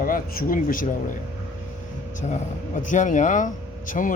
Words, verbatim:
죽은 붓이라고 그래요. 자, 어떻게 하느냐? 점을